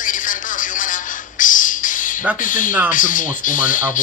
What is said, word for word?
That is the norm to most women who have